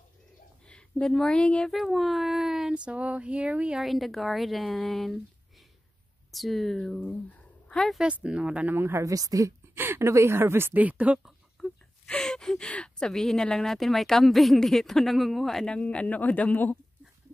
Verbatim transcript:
Good morning, everyone. So here we are in the garden to harvest. No, wala namang harvest day. Ano ba i-harvest dito? Sabihin na lang natin may kambing dito nangunguha ng ano, damo.